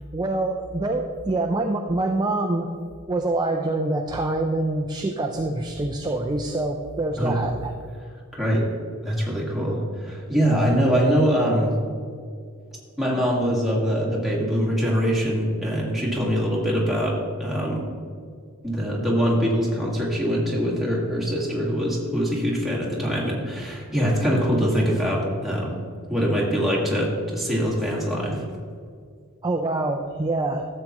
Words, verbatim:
Well, they, yeah, my, my mom was alive during that time, and she got some interesting stories, so there's oh, that. Great, that's really cool. Yeah, I know, I know, um, my mom was of the, the baby boomer generation, and she told me a little bit about um, the the one Beatles concert she went to with her, her sister, who was who was a huge fan at the time. And yeah, it's kind of cool to think about um, what it might be like to, to see those bands live. Oh, wow, yeah.